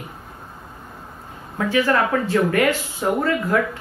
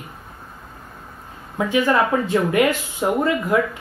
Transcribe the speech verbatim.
म्हणजे जर आपण जेवढे सौर घट